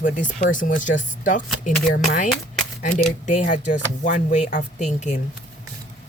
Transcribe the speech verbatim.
But this person was just stuck in their mind, and they, they had just one way of thinking.